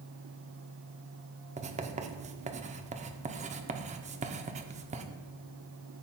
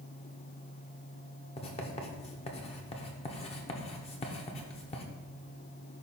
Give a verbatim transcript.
(no speech)